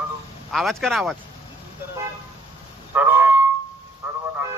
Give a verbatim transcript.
आवाज करा आवाज. सर्व सर्व